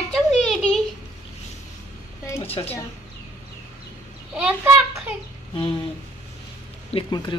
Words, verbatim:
अच्छा अच्छा एक मिनट करो।